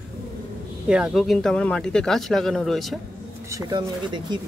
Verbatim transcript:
এর আগেও কিন্তু আমার মাটিতে গাছ লাগানো রয়েছে, সেটা আমি আগে দেখিয়ে দিই।